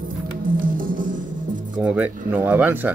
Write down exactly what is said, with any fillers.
Como ve, no avanza.